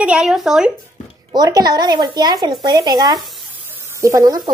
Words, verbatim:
Diario Sol, porque a la hora de voltear se nos puede pegar y cuando nos